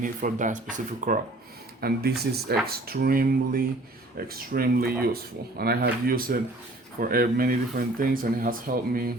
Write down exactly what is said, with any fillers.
for that specific crop. And this is extremely extremely useful, and I have used it for many different things, and it has helped me